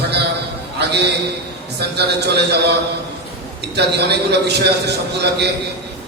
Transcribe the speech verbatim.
থাকা, আগে সেন্টারে চলে যাওয়া ইত্যাদি অনেকগুলো বিষয় আছে, সবগুলোকে